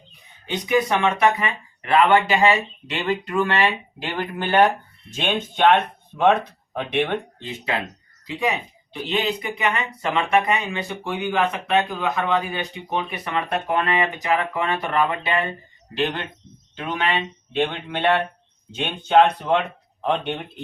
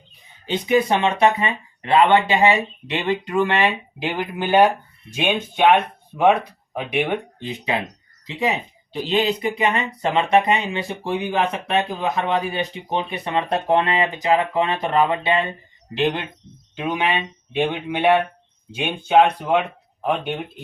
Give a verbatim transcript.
इसके समर्थक हैं Robert डहेल, David Trueman, David Miller, James Charles worth और डेविड ईस्टन। ठीक है, तो ये इसके क्या हैं, समर्थक हैं। इनमें से कोई भी आ सकता है कि व्यवहारवादी दृष्टिकोण के समर्थक कौन है या विचारक कौन है, तो Robert डहेल, David Trueman, David Miller, James Charles worth और डेविड